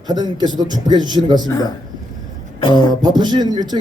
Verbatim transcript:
하느님께서도 축복해 주시는 것 같습니다. 어, 바쁘신 일정